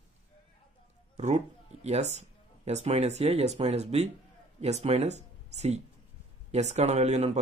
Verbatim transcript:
root s, s minus a, s minus b, s minus c. s கான value என்னன்னு